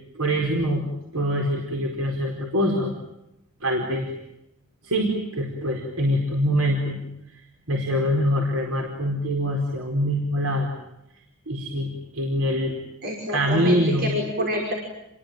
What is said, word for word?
Por eso no puedo decir que yo quiero hacer otra cosa. Tal vez sí, que pues en estos momentos me sirve mejor remar contigo hacia un mismo lado. Y si en el camino... que me ponerte